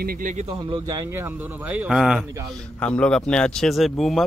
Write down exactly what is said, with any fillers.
निकलेगी तो हम लोग जाएंगे, हम दोनों भाई, और हाँ, निकाल लेंगे हम लोग अपने अच्छे से बूम